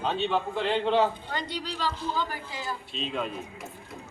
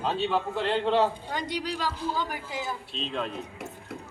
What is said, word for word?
ਹਾਂਜੀ ਬਾਪੂ ਘਰੇ ਆ ਫਿਰ। ਹਾਂਜੀ ਬਈ ਬਾਪੂ ਆ ਬੈਠੇ ਆ। ਠੀਕ ਆ ਜੀ।